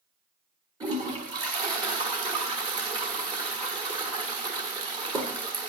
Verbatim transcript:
(no speech)